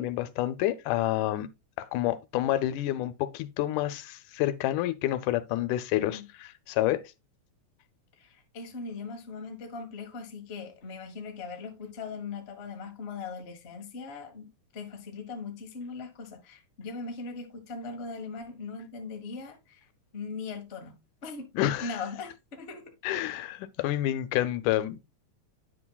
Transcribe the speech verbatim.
también bastante a, a como tomar el idioma un poquito más cercano y que no fuera tan de ceros, ¿sabes? Es un idioma sumamente complejo, así que me imagino que haberlo escuchado en una etapa además como de adolescencia te facilita muchísimo las cosas. Yo me imagino que escuchando algo de alemán no entendería ni el tono. Nada. A mí me encanta.